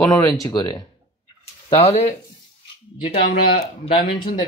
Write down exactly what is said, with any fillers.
পনেরো ইঞ্চি করে। তাহলে যেটা আমরা ডাইমেনশন